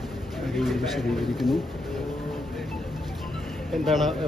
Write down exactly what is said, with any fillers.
അടിപൊളി വിശദീകരിക്കുന്നു. എന്താണ്